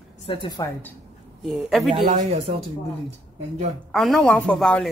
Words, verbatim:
certified. Yeah, every day. Allowing yourself to be bullied. Enjoy. I'm not one for violence.